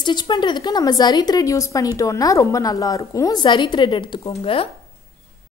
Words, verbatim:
Stitch பண்ணுறதுக்கு நம்ம zari thread use பண்ணிட்டோம்னா ரொம்ப நல்லா இருக்கும். ஜரி த்ரெட் எடுத்துக்கோங்க.